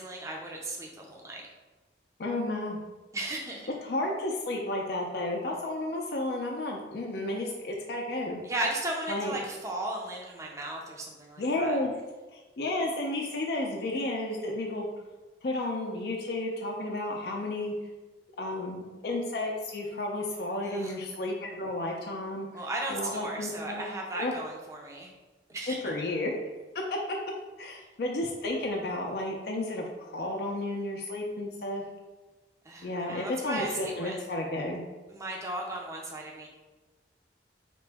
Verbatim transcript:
I wouldn't sleep the whole night. Oh, no. It's hard to sleep like that, though. If I saw one on my ceiling, I'm not mm-mm, it's it's gotta go. Yeah, I just don't want it to, like, Like fall and land in my mouth or something like that. Yes. Yes, and you see those videos that people put on YouTube talking about how many, um, insects you've probably swallowed in your sleep over a lifetime Well, I don't and all that snore, kind of so I have that stuff. going for me. Good for you. But just thinking about, like, things that have crawled on you in your sleep and stuff, yeah, I know, if that's it's on why the I sleep ceiling, it's with gotta go. my dog on one side of me